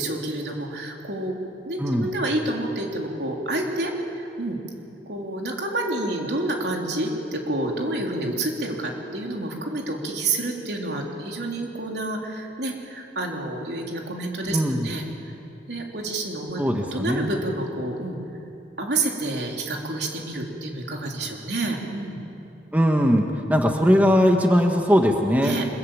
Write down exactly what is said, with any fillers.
しょうけれども、こう、ね、自分うん。ではいいと思っていても、こう、相手、うん、こう、仲間にどんな感じってこう、どういう風に映ってるかっていうのも含めてお聞きするっていうのは非常に有効な、ね、あの、有益なコメントですよね。うん。で、ご自身の思いそうですと異なる部よね。分はこう、うん、合わせて比較してみるっていうのはいかがでしょうね。うん。うん、なんかそれが一番良さそうですね。ね。